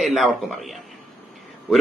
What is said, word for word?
എല്ലാവർക്കും അറിയാം.